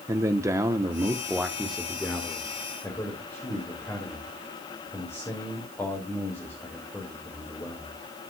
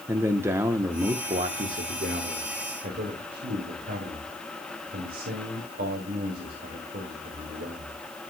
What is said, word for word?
and then down in the remote blackness of the gallery, I heard a key for heaven, and the same odd noises I had heard from the well.